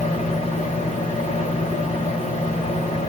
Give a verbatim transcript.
(no speech)